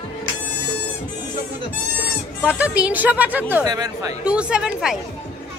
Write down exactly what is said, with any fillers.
কত? তিনশো পঁচাত্তর, টু সেভেন ফাইভ।